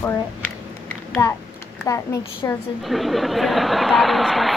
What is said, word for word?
for it that that makes sure the battery is going to